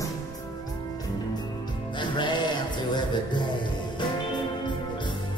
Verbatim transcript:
and ran through every day.